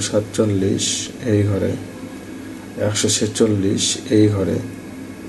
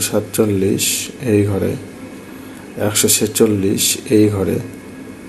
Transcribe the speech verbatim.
সাতচল্লিশ এই ঘরে, একশো ছেচল্লিশ এই ঘরে,